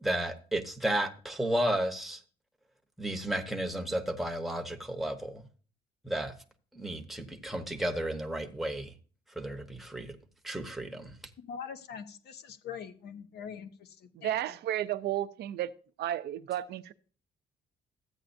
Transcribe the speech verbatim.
that it's that plus these mechanisms at the biological level that need to be come together in the right way for there to be freedom, true freedom. A lot of sense. This is great. I'm very interested. That's where the whole thing that I it got me